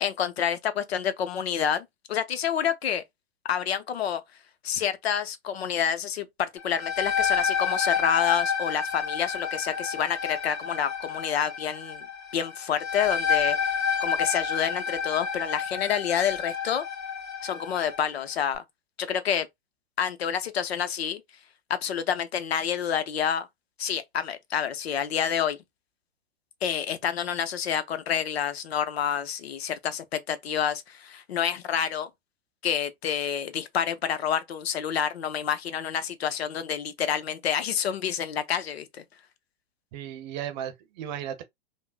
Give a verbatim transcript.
encontrar esta cuestión de comunidad. O sea, estoy segura que habrían como ciertas comunidades así, particularmente las que son así como cerradas o las familias o lo que sea, que sí van a querer crear como una comunidad bien, bien fuerte donde como que se ayuden entre todos, pero en la generalidad del resto son como de palo. O sea, yo creo que ante una situación así, absolutamente nadie dudaría. Sí, a ver, a ver, sí, al día de hoy, eh, estando en una sociedad con reglas, normas y ciertas expectativas, no es raro que te disparen para robarte un celular. No me imagino en una situación donde literalmente hay zombies en la calle, ¿viste? Y, y además, imagínate.